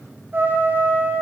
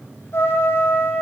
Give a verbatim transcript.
(no speech)